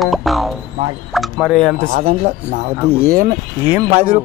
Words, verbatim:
మరి ఎంత దాంట్లో నాది ఏమి ఏం పది రూపాయలు